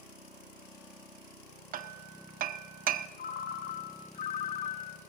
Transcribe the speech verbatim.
(no speech)